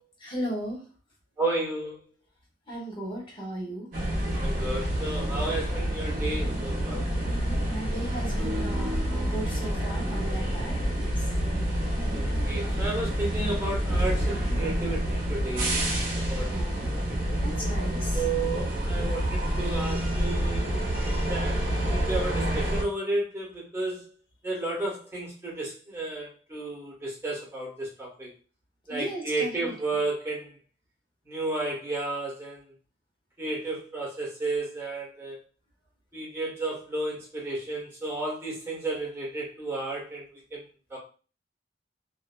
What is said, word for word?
Hello, How are you? I'm good. How are you? I'm good. So, how has been your day so far? My day has been uh, good so far, not that bad. Yes. Okay, so I was thinking about arts and creativity today. About That's nice. so, I wanted to ask you that if we have a discussion over it uh, because there are a lot of things to dis- uh, to discuss about this topic, like Yes, creative definitely. work and new ideas and creative processes and uh, periods of low inspiration. So all these things are related to art, and we can talk.